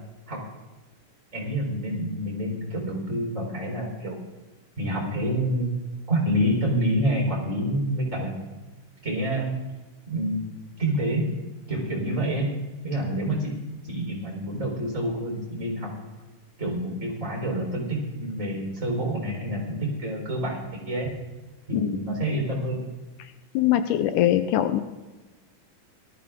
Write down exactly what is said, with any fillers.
học, em nghĩ là mình nên mình nên kiểu đầu tư vào cái là kiểu mình học cái quản lý tâm lý này, quản lý với cả cái uh, kinh tế, kiểu kiểu như vậy ấy. Tức là nếu mà chị chị mà muốn đầu tư sâu hơn, chị nên học kiểu một cái khóa kiểu là phân tích về sơ bộ này, hay là phân tích uh, cơ bản này kia ấy, thì nó sẽ yên tâm hơn. Nhưng mà chị lại kiểu